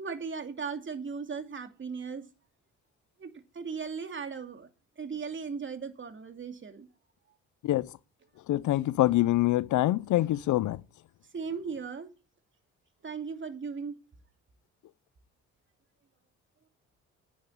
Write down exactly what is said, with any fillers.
but yeah, it also gives us happiness. It I really had a I really enjoyed the conversation. Yes. So thank you for giving me your time. Thank you so much. Same here. Thank you for giving